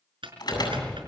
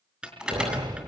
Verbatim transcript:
(no speech)